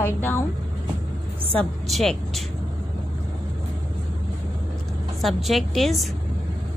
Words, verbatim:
Write down subject. Subject is